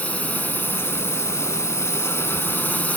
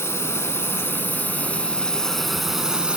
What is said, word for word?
(no speech)